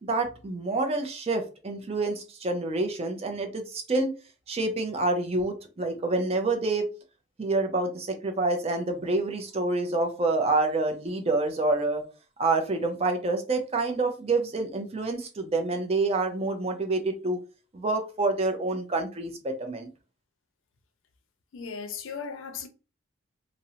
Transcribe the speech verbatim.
That moral shift influenced generations, and it is still shaping our youth. Like whenever they hear about the sacrifice and the bravery stories of uh, our uh, leaders or uh, our freedom fighters, that kind of gives an influence to them, and they are more motivated to work for their own country's betterment. Yes, you are absolutely